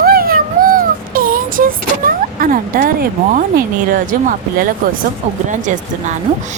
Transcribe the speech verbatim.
ఏం చేస్తున్నావు అని అంటారేమో. నేను ఈరోజు మా పిల్లల కోసం ఉగ్రం చేస్తున్నాను.